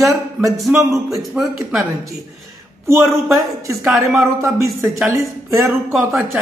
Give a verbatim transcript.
Maximum रूप x कितना रहना चाहिए। पुअर रूप है जिसका आर एम आर होता है बीस से चालीस, फेयर रूप का होता है